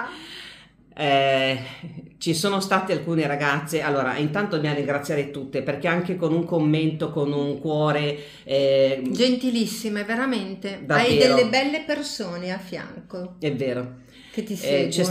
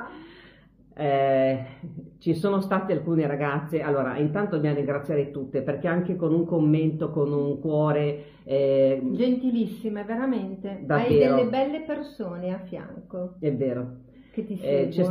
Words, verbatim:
Eh, ci sono state alcune ragazze, allora intanto dobbiamo ringraziare tutte, perché anche con un commento, con un cuore eh, gentilissime, veramente davvero. Hai delle belle persone a fianco, è vero, che ti seguono. Eh,